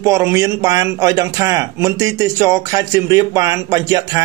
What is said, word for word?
ปรมีนบานอ้อยดังท่ามันตีเตจอคายซิมเรียบบานบัญเจตา